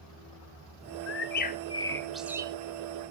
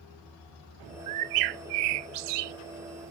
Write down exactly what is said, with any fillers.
(no speech)